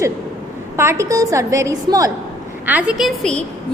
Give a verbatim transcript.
Particles are very small. As you can see,